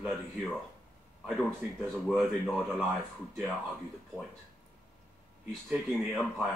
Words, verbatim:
bloody hero. I don't think there's a worthy Nord alive who dare argue the point. He's taking the Empire